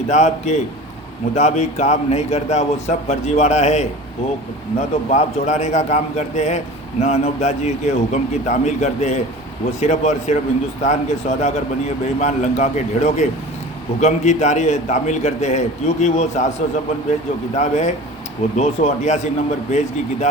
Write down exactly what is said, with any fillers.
किताब के मुताबिक काम नहीं करता वो सब फर्जीवाड़ा है। वो न तो पाप छोड़ाने का काम करते हैं, न अनूपदास जी के हुक्म की तामील करते हैं। वो सिर्फ़ और सिर्फ हिंदुस्तान के सौदागर बनिए बेईमान लंका के ढेड़ों के हुक्म की तामील करते हैं, क्योंकि वो सात सौ छप्पन पेज जो किताब है वो दो सौ अट्ठासी नंबर पेज की किताब